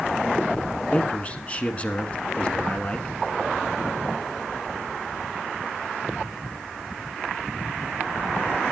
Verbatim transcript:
Bakers, she observed, is what I like.